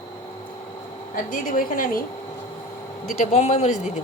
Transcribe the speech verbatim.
আর দিয়ে দেবো এখানে আমি দুটা বোম্বাই মরিচ দিয়ে দেবো।